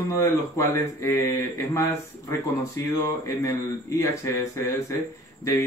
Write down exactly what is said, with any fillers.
uno de los cuales eh, es más reconocido en el I H S S debido